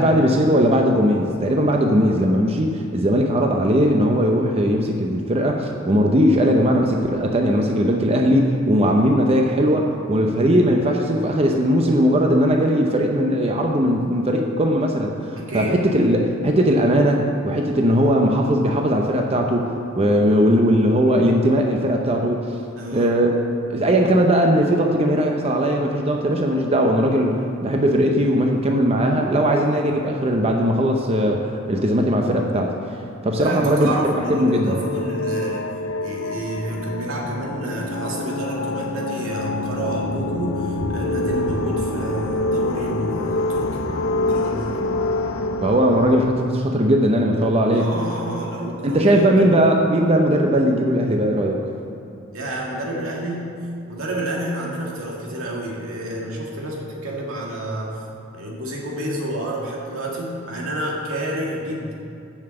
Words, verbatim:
بعد بيسيرو ولا بعد جوميز؟ تقريبا بعد جوميز لما مشي الزمالك عرض عليه ان هو يروح يمسك الفرقه وما رضيش، قال يا جماعه انا ماسك فرقه ثانيه، انا ماسك البنك الاهلي وعاملين نتائج حلوه والفريق ما ينفعش اسيبه في اخر الموسم لمجرد ان انا جالي الفريق من عرض من فريق قمه مثلا. فحته حته الامانه وحته ان هو محافظ بيحافظ على الفرقه بتاعته واللي هو الانتماء للفرقه بتاعته، ايا كانت بقى ان في ضغط جماهيري هيحصل عليا مفيش ضغط يا باشا، ماليش دعوه، انا راجل بحب فرقتي وماشي مكمل معاها، لو عايزين اجي اجيب اخر بعد ما اخلص التزاماتي مع الفرقه بتاعتي. فبصراحه انا راجل بحترمه جدا. فهو راجل شاطر جدا يعني ما شاء الله عليه. انت شايف بقى مين بقى مين بقى المدرب بقى اللي يجيب الاهلي بقى؟ ايه رايك؟ يا مدرب الاهلي مدرب الاهلي احنا عندنا اختيارات كتير قوي. انا شفت ناس بتتكلم على جوزيه جوميز هو اقرب حد دلوقتي، مع ان انا كاري جدا